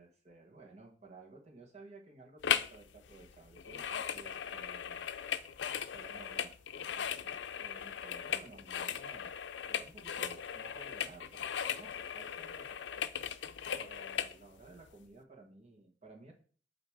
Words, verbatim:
Puede ser. Bueno, para algo tenía, yo sabía que en algo tenía que haberse aprovechado. Yo creo que la hora de la comida para mí, para mí es